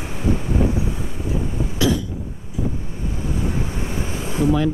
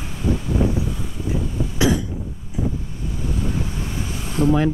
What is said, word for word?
lumayan